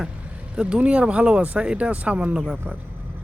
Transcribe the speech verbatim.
তো দুনিয়ার ভালোবাসা এটা সামান্য ব্যাপার।